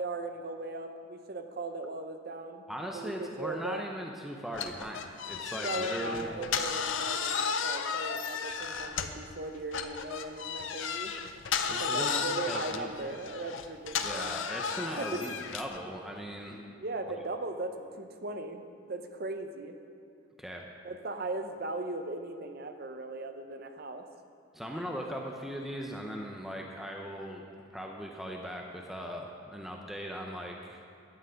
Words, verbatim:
They are going to go way up. We should have called it while it was down. Honestly, it's we're not even too far behind. It's like literally. Yeah, it's gonna at least double. I mean. Yeah, if it doubles, that's two twenty. That's crazy. Okay. That's the highest value of anything ever, really, other than a house. So I'm gonna look up a few of these, and then like I will probably call you back with uh, an update on like